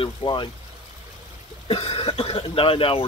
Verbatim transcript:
They were flying nine hours.